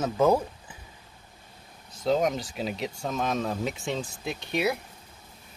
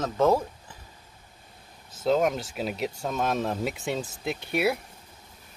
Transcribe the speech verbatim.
the boat. So I'm just going to get some on the mixing stick here.